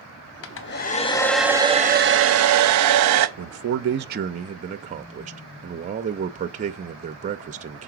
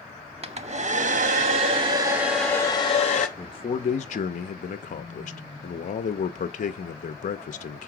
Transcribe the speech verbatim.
When four days' journey had been accomplished, and while they were partaking of their breakfast in